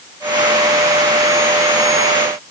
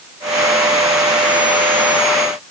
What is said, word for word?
(no speech)